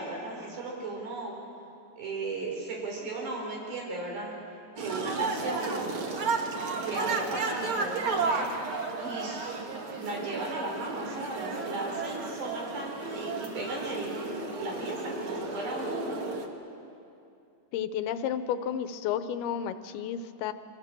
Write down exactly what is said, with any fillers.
¿verdad? Eso es lo que uno eh, se cuestiona o no entiende, ¿verdad? Que una nación que y la llevan a la mano, ¿sabes? La hacen sonar y, y pegan el, la pieza como si fuera un... Sí, tiende a ser un poco misógino, machista.